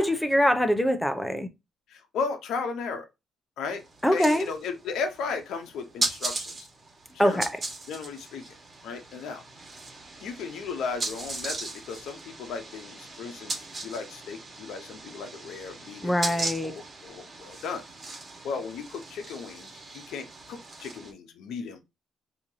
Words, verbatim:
did you figure out how to do it that way? Well, trial and error, right? They, you Okay. know, if the air fryer comes with instructions, generally, Okay. generally speaking, right? And now you can utilize your own method because some people like things. For instance, if you like steak, you like some people like a rare, medium, or, Right. or, or well done. Well, when you cook chicken wings, you can't cook chicken wings medium.